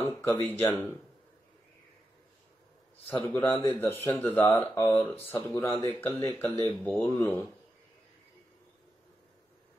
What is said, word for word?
कविजन सतगुरां दे दर्शन दीदार और सतगुरां दे कल्ले कल्ले बोल नूं